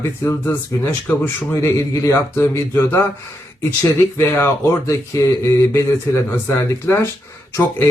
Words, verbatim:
sabit yıldız güneş kavuşumu ile ilgili yaptığım videoda içerik veya oradaki e, belirtilen özellikler çok